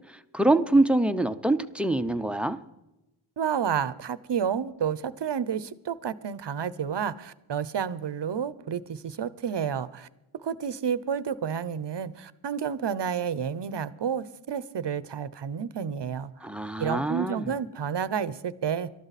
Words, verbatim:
그런 품종에는 어떤 특징이 있는 거야? 치와와, 파피옹, 또 셔틀랜드 십독 같은 강아지와 러시안 블루, 브리티시 쇼트헤어, 스코티시 폴드 고양이는 환경 변화에 예민하고 스트레스를 잘 받는 편이에요. 이런 아. 품종은 변화가 있을 때